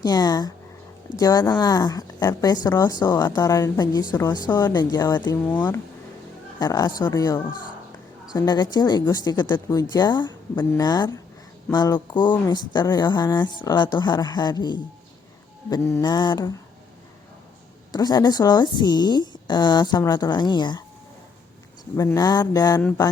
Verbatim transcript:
Ya, Jawa Tengah R P Suroso atau Raden Panji Suroso, dan Jawa Timur R A Suryo. Sunda Kecil I Gusti Ketut Puja, benar. Maluku Mister Yohanes Latuharhari, benar. Terus ada Sulawesi uh, Samratulangi ya, benar. Dan